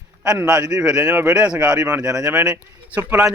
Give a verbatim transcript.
ਐ ਨੱਚਦੀ ਫਿਰਦੀ ਜਿਵੇਂ ਵਿਹੜੇ ਦਾ ਸਿੰਗਾਰ ਹੀ ਬਣ ਜਾਣਾ ਜਿਵੇਂ ਇਹਨੇ ਸੁੱਪਲਾਂ